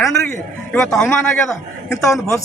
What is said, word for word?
ಜನರಿಗೆ ಇವತ್ತು ಅವಮಾನ ಆಗ್ಯದ. ಇಂಥ ಒಂದು